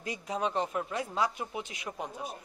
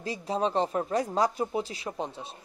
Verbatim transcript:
Big ধামাকা offer price মাত্র পঁচিশশো পঞ্চাশ।